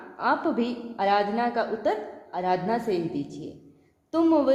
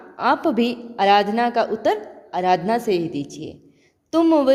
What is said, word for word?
आप भी आराधना का उत्तर आराधना से ही दीजिए। तुम